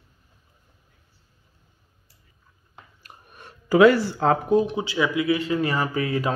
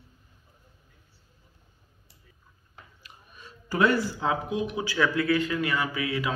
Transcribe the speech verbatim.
तो गाइज आपको कुछ एप्लीकेशन यहाँ पे ये